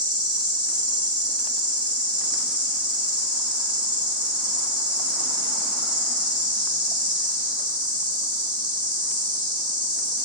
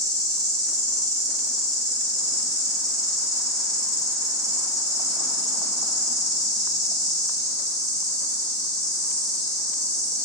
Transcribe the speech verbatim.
(no speech)